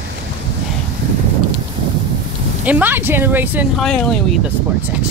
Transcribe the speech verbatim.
In my generation, I only read the sports section.